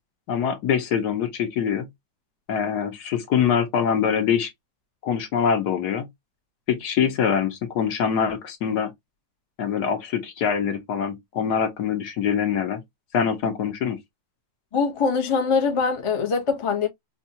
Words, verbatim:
Ama beş sezondur çekiliyor. Ee, suskunlar falan böyle değişik konuşmalar da oluyor. Peki şeyi sever misin? Konuşanlar kısmında yani böyle absürt hikayeleri falan. Onlar hakkında düşüncelerin neler? Sen olsan konuşur musun? Bu konuşanları ben e, özellikle pandemi